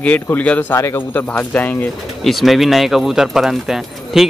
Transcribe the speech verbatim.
Gate खुल गया तो सारे कबूतर भाग जाएंगे। इसमें भी नए कबूतर परंत हैं, ठीक